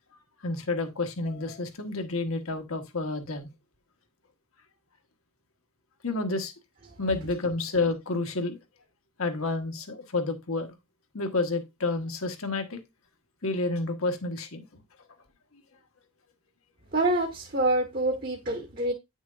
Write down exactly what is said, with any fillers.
Instead of questioning the system, they drain it out of uh, them. You know, this myth becomes a crucial advance for the poor because it turns systematic failure into personal shame. Perhaps for poor people, dreams